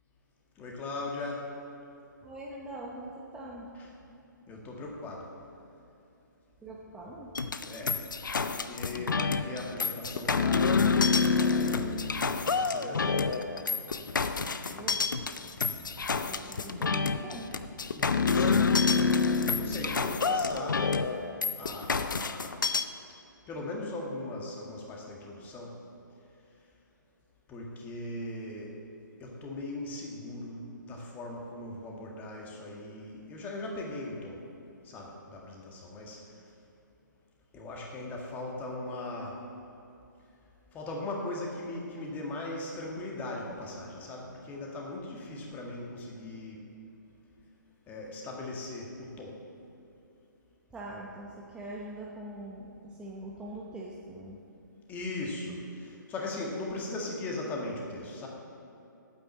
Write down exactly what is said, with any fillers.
Oi, Cláudia. Oi, Randall, como você tá? Eu tô preocupado. Preocupado? É, porque aqui a apresentação não sei, ah, pelo menos algumas, algumas partes da introdução, porque eu tô meio inseguro da forma como eu vou abordar isso aí. Eu já, eu já peguei o tom, sabe, da apresentação, mas eu acho que ainda falta uma... falta alguma coisa que me, que me dê mais tranquilidade com a passagem, sabe? Porque ainda está muito difícil para mim conseguir é, estabelecer o tom. Tá, então você quer ajuda com, assim, o tom do texto, né? Isso! Só que assim, não precisa seguir exatamente o texto, sabe?